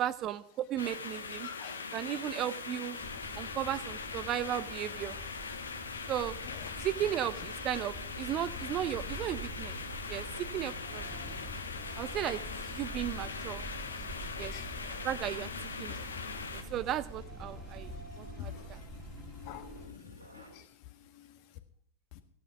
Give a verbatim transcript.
some coping mechanism, can even help you uncover some survival behavior. So seeking help is kind of is not is not your it's not a weakness. Yes, seeking help is not a weakness. I would say that it is you being mature. Yes, the fact that you are seeking help. Yes, so that's what I, I want to add to that.